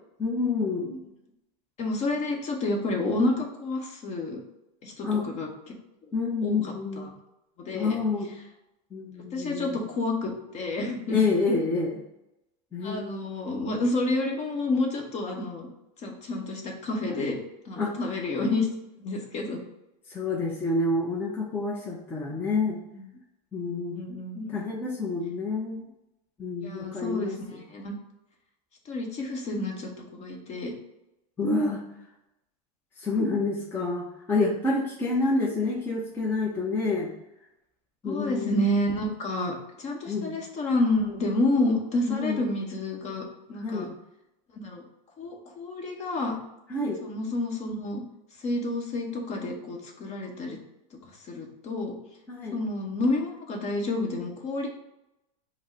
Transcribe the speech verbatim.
うん。でもそれでちょっとやっぱりお腹壊す人とかあ、が結構うん、多かっうん。たので、ああ、う私はちょっとん。怖くって、ええ、ええ、ええ。うあん。の、まあ、それよりももう、もうちょっとあの、ちゃん、ちゃんとしたカフェで、あの、食あ、べるようにしてるんですけど。そうですよね。お、お腹壊しちゃったらね。うん。ううんん。大変ですもんね。うん、わいやー、かりそうですね。ます。なんか一人チフスになっちゃった子がいて、うわ、そうなんですか。あ、やっぱり危険なんですね。気をつけないとね。うそうですん、ね。なんか、ちゃんとしたレうん、ストランでも出されるうん。水が、なんか、はい、なんだろう、こ、氷が、はい、そもそもその水道水とかでこう作られたりとかすると、はい。その飲み物が大丈夫でも氷